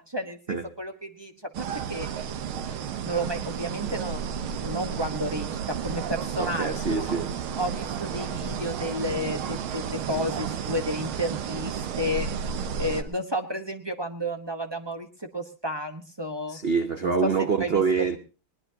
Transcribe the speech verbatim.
Cioè nel senso quello che dice, a parte che non l'ho mai, ovviamente non, non quando recita, come personaggio, okay, sì, sì. Ho visto dei video, delle, delle cose sue, delle interviste, eh, non so, per esempio quando andava da Maurizio Costanzo, sì, faceva non so uno contro venti.